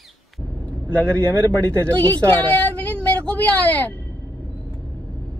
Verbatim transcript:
लग रही है मेरे बड़ी तेज। तो ये क्या है यार विनीत, मेरे को भी आ रहा है।